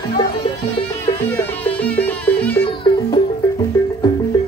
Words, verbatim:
(no speech)